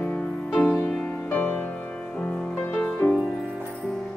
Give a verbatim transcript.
(no speech)